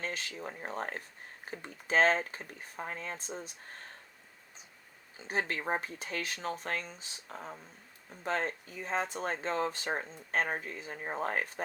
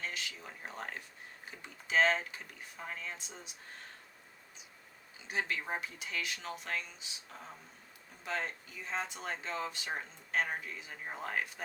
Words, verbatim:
issue in your life. Could be debt, could be finances, could be reputational things, um, but you have to let go of certain energies in your life